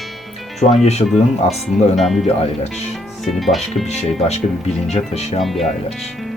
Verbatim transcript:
Şu an yaşadığın aslında önemli bir ayraç. Seni başka bir şey, başka bir bilince taşıyan bir ayraç.